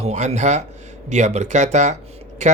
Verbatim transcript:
anha, dia berkata,